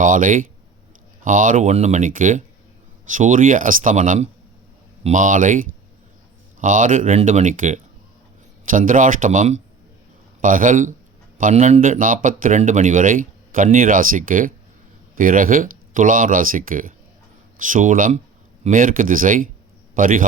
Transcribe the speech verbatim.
காலை ஆறு ஒன்று மணிக்கு சூரிய அஸ்தமனம், மாலை ஆறு ரெண்டு மணிக்கு. சந்திராஷ்டமம் பகல் பன்னெண்டு நாற்பத்தி ரெண்டு மணி வரை கன்னி ராசிக்கு, பிறகு துலாம் ராசிக்கு. சூலம் மேற்கு திசை. பரிகாரம்